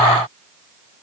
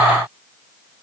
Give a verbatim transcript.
(no speech)